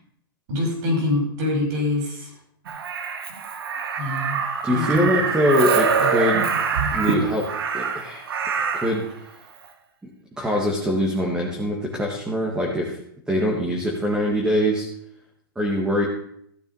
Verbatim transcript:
Just thinking thirty days. Yeah. Do you feel like though it could leave help? It could cause us to lose momentum with the customer? Like if they don't use it for ninety days, are you worried